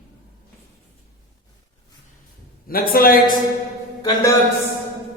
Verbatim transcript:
Naxalites conducts